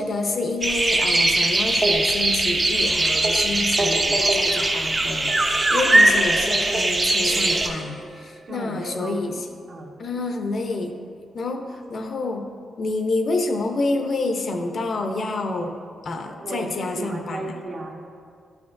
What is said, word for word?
的是因为啊、呃，想要选星期一和星期五在这班的，因为平时我是开车上班，那所以啊很累。然后然后你你为什么会会想到要呃在家上班呢？